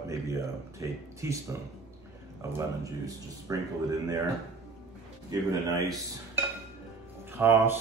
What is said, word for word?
maybe a teaspoon of lemon juice. Just sprinkle it in there. Give it a nice toss.